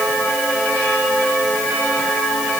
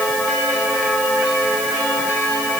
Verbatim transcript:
(no speech)